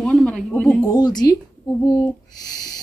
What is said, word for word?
One mara ubu goldy ubu